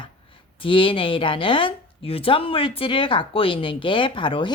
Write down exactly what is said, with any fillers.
디엔에이라는 유전 물질을 갖고 있는 게 바로